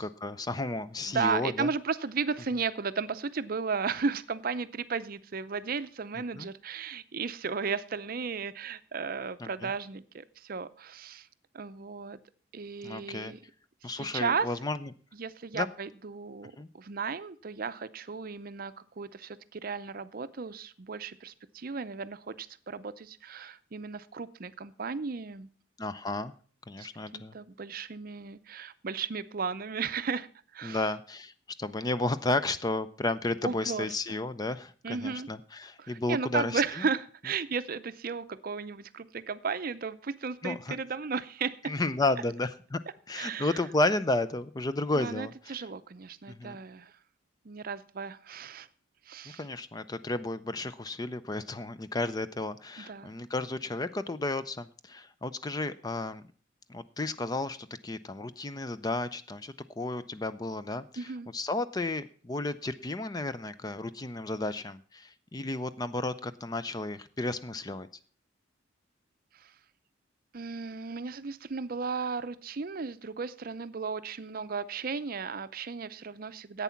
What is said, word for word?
как, э, самому Да, и CEO, там да? уже просто двигаться Мгм. некуда. Там, по сути, было в компании три позиции: владельца, Мгм. менеджер и всё, и остальные, э, Окей. продажники. Всё. Вот. Окей. И Ну, слушай, сейчас, возможно если я да. пойду Мгм. в найм, то я хочу именно какую-то всё-таки реально работу с большей перспективой. Наверно, хочется поработать именно в крупной компании Ага, с конечно, это какими-то большими большими планами. Да, чтобы не было так, что прям перед О, тобой стоит классно. CEO, да, Мгм. конечно, и было Не, ну куда как бы, расти. Мгм. если это SEO какого-нибудь крупной компании, то пусть он Ну, стоит передо мной. да-да-да. Ну, в этом плане, да, это уже другое Да, но дело. это тяжело, конечно, Мгм. это не раз-два. Ну, конечно, это требует больших усилий, поэтому не каждый этого Да. не каждому человеку это удается. А вот скажи, а, вот ты сказала, что такие там рутинные задачи, там всё такое у тебя было, да? Мгм. Вот стала ты более терпимой, наверное, к рутинным задачам или вот, наоборот, как-то начала их переосмысливать? М, у меня, с одной стороны, была рутинность, с другой стороны, было очень много общения, а общение всё равно всегда